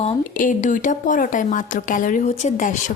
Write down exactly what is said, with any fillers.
কম। এই দুইটা পরোটায় মাত্র ক্যালোরি হচ্ছে দেড়শো